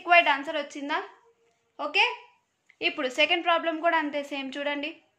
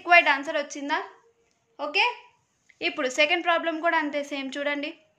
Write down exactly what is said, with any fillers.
ఈక్వైట్ answer వచ్చిందా? Okay, ఇప్పుడు second problem కూడా అంతే సేమ్ చూడండి.